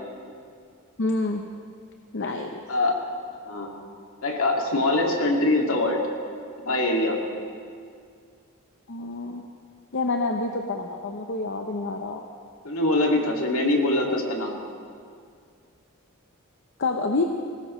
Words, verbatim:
Hmm. Nice. Uh, uh, like uh, smallest country in the world by area. अम्म, यार मैंने अभी तो पढ़ा था, मेरे को याद नहीं आ रहा। तुमने बोला भी था, शायद मैंने ही बोला था उसका नाम। कब? अभी?